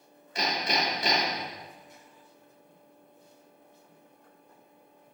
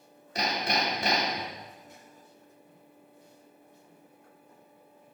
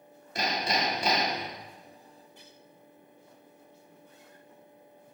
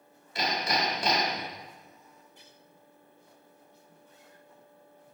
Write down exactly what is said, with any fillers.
(no speech)